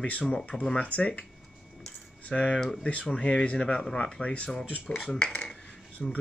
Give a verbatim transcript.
be somewhat problematic. So this one here is in about the right place, so I'll just put some some good